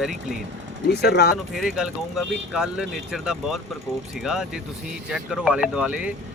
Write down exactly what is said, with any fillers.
Very clean ਜੀ sir. ਰਾਤ ਨੂੰ ਫੇਰ ਇਹ ਗੱਲ ਕਹੂੰਗਾ ਵੀ ਕੱਲ ਨੇਚਰ ਦਾ ਬਹੁਤ ਪ੍ਰਕੋਪ ਸੀਗਾ। ਜੇ ਤੁਸੀਂ ਚੈੱਕ ਕਰੋ ਆਲੇ ਦੁਆਲੇ